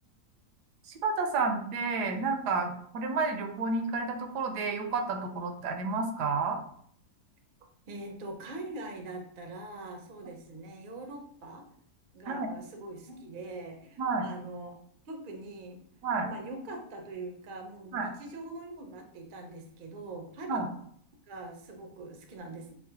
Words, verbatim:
柴田さんって、なんか、これまで旅行に行かれたところで良かったところってありますか？えーと、海外だったら、そうですね、ヨーロッパがはい、すごい好きで、あはの、特に、い、まあ、は良かったというか、もうい、は日常のようになっていたんですけど、パい、リはがすごく好きなんです。